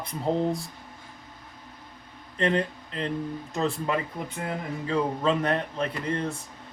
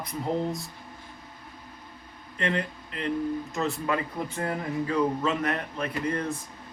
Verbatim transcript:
some holes in it and throw some body clips in and go run that like it is.